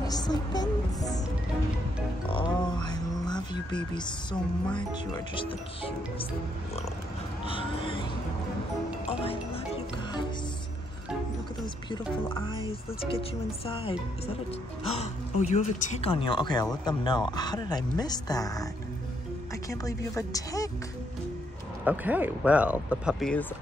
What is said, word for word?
You sleeping? Oh, I love you, baby, so much. You are just the cutest little. Hi. Oh, I love you guys. Look at those beautiful eyes. Let's get you inside. Is that a... Oh, you have a tick on you. Okay, I'll let them know. How did I miss that? I can't believe you have a tick. Okay, well, the puppies